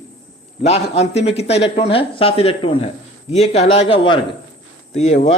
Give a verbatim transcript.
Last अंतिम में कितना इलेक्ट्रॉन है? सात इलेक्ट्रॉन है, ये कहलाएगा वर्ग। तो ये वर्ग